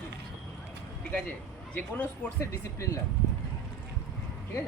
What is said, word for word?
ঠিক আছে, যে কোনো স্পোর্টসের ডিসিপ্লিন লাগবে।